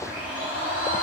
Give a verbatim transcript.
(no speech)